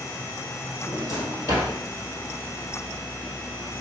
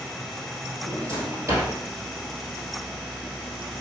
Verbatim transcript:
(no speech)